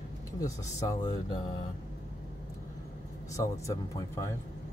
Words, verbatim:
Give this a solid, uh, solid seven point five.